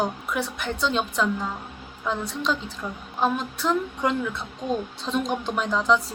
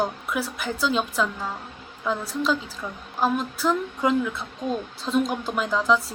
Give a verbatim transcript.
그래서 발전이 없지 않나 라는 생각이 들어요. 아무튼 그런 일을 겪고 자존감도 많이 낮아지고